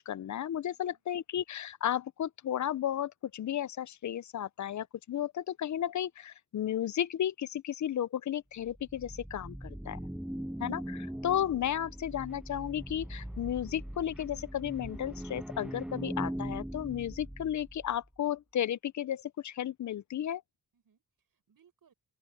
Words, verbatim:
करना है। मुझे ऐसा लगता है कि आपको थोड़ा बहुत कुछ भी ऐसा स्ट्रेस आता है या कुछ भी होता है तो कहीं न कहीं म्यूज़िक भी किसी-किसी लोगों के लिए एक थेरेपी के जैसे काम करता है। है ना? तो मैं आपसे जानना चाहूँगी कि म्यूज़िक को लेके जैसे कभी मेंटल स्ट्रेस अगर कभी आता है तो म्यूज़िक को लेके आपको थेरेपी के जैसे कुछ हेल्प मिलती है? हुँ, हुँ। बिल्कुल।